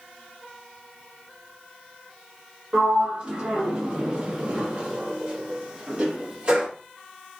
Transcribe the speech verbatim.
George Kennedy.